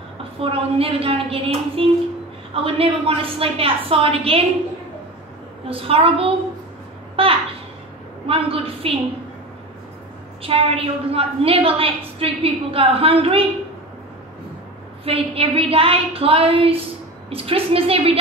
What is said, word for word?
I thought I was never going to get anything. I would never want to sleep outside again. It was horrible. But one good thing, charity organisation never let street people go hungry. Feed every day, clothes. It's Christmas every day.